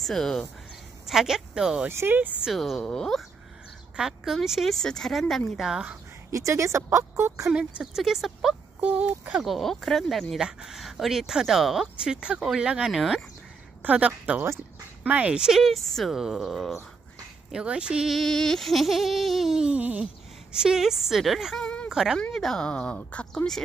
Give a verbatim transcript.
실수, 자격도 실수. 가끔 실수 잘한답니다. 이쪽에서 뻑꾹 하면 저쪽에서 뻑꾹 하고 그런답니다. 우리 더덕 줄 타고 올라가는 더덕도 마의 실수. 이것이 실수를 한 거랍니다. 가끔 실수